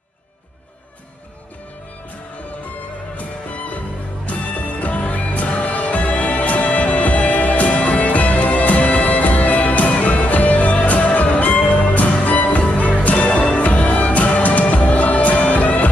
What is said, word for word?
(no speech)